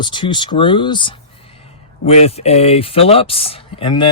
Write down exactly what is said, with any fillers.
two screws with a Phillips, and then